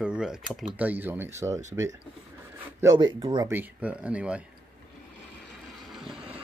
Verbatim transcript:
for a couple of days on it, so it's a bit, a little bit grubby, but anyway.